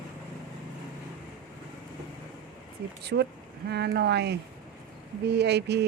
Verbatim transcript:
สิบชุดฮานอย วี ไอ พี